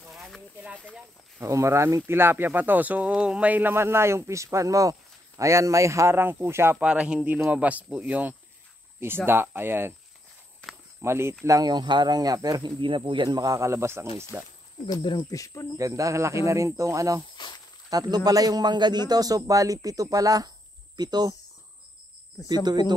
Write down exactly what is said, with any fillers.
Maraming tilapia yan. Oo, maraming tilapia pa to. So may laman na yung fish pan mo. Ayan, may harang po siya para hindi lumabas po yung isda. Ayan. Maliit lang yung harang niya pero hindi na po yan makakalabas ang isda. Ganda ng fish pan. No? Ganda, laki um, na rin tong ano. Tatlo pala yung mangga dito. So bali pito pala. Pito. Pito ito.